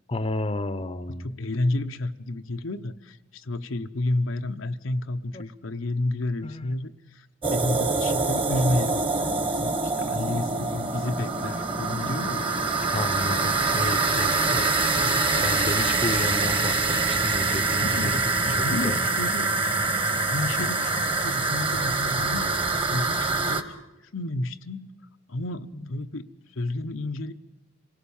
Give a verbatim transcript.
A! Çok eğlenceli bir şarkı gibi geliyor da, işte, bak şey, bugün bayram erken kalkın çocuklar, giyelim güzel Hı hı. elbiseleri, evimizdeki çiçekleri üzmeyelim, bizim, işte, annemiz bizi bekler falan diyor ya. Anladım. Evet, evet, evet. Ben de hiç bu yönden bakmamıştım bu dediğin gibi. Çok da. Evet, böyle, hani, şey düşündüm, böyle, zamanında dinlerken müzik çok açıp düşünmemiştim ama böyle bir sözlerini inceleyince